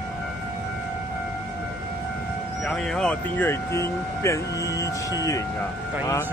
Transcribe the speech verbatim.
杨言浩订阅已经变一一七零了，啊。